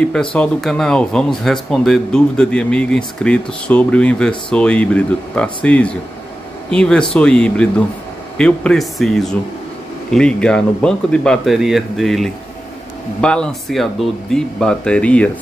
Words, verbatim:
E pessoal do canal, vamos responder dúvida de amigo inscrito sobre o inversor híbrido. Tarcísio, inversor híbrido, eu preciso ligar no banco de baterias dele balanceador de baterias?